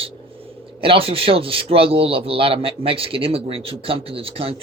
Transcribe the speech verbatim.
It also shows the struggle of a lot of Mexican immigrants who come to this country